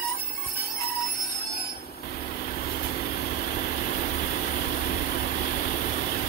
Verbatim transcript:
(no speech)